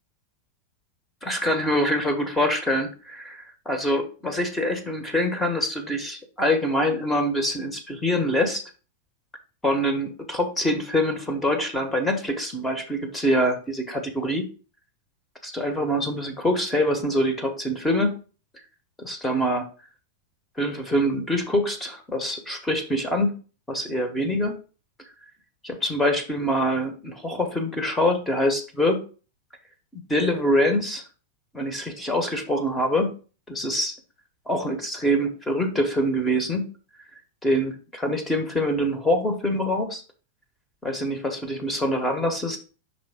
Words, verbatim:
Das kann ich mir auf jeden Fall gut vorstellen. Also, was ich dir echt nur empfehlen kann, dass du dich allgemein immer 'n bisschen inspirieren lässt von den Top zehn Filmen von Deutschland. Bei Netflix zum Beispiel gibt's ja diese Kategorie, dass du einfach mal so 'n bisschen guckst: „Hey, was sind so die Top zehn Filme?“ Dass du da mal Film für Film durchguckst, was spricht mich an, was eher weniger. Ich habe zum Beispiel mal 'n Horrorfilm geschaut, der heißt „The Deliverance“, wenn ich's richtig ausgesprochen habe. Das ist auch 'n extrem verrückter Film gewesen. Den kann ich dir empfehlen, wenn du 'n Horrorfilm brauchst. Weiß ja nicht, was für dich 'n besonderer Anlass ist.